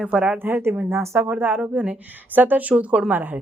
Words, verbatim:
ફરાર થયેલ તેમજ નાસ્તા ફરતા આરોપીઓને સતત શોધખોળમાં રહે.